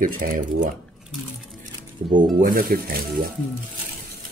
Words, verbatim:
叫青湖啊，无湖咱叫叫青湖啊。